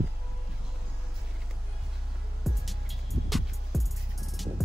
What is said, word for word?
(no speech)